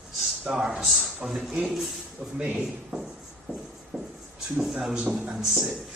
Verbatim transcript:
starts on the eighth of May two thousand six.